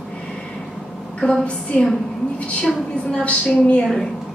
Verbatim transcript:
К вам всем, ни в чем не знавшие меры,